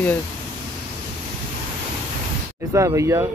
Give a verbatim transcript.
ऐसा है भैया।